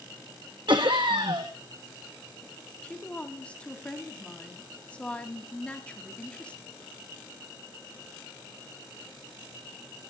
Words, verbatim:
She belongs to a friend of mine, so I'm naturally interested.